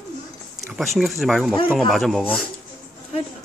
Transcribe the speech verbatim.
아빠 신경 쓰지 말고 먹던 거 마저 먹어.